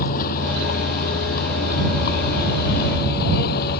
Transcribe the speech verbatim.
(no speech)